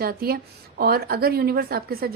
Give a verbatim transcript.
जाती है। और अगर यूनिवर्स आपके साथ